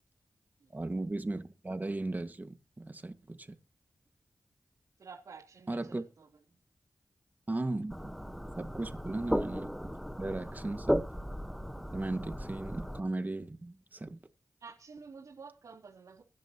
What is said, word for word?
और मूवीज में ज्यादा ही इंडल्ज हूँ, ऐसा ही कुछ है। फिर आपको एक्शन भी और अच्छा आपको? लगता होगा ना? हाँ, सब कुछ बोला ना मैंने, थ्रिलर, एक्शन, सब, रोमांटिक सीन, कॉमेडी, सब। एक्शन में मुझे बहुत कम पसंद है।